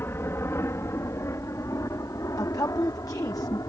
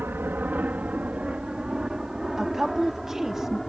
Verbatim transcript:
A couple of case